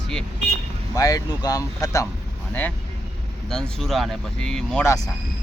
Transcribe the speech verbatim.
છીએ બાયડનું ગામ ખતમ અને ધનસુરા અને પછી મોડાસા